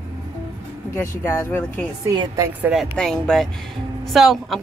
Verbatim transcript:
I guess you guys really can't see it thanks to that thing, but so I'm